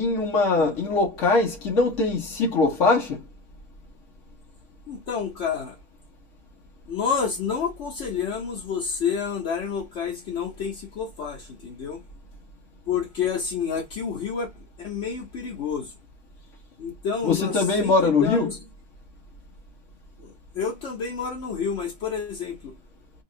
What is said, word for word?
em, uma, em locais que não tem ciclofaixa? Então, cara, nós não aconselhamos você a andar em locais que não tem ciclofaixa, entendeu? Porque, assim, aqui o Rio é, é meio perigoso. Então, você também mora no Rio? Eu também moro no Rio, mas, por exemplo,